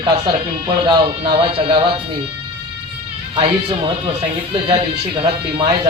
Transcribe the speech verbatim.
कासार पिंपळगाव नावाच्या गावातली आईचं महत्व सांगितलं. ज्या दिवशी घरातली माय